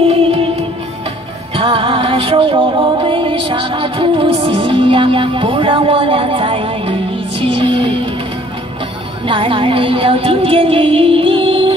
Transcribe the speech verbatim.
他说我没啥出息呀，不让我俩在一起。男人要听见女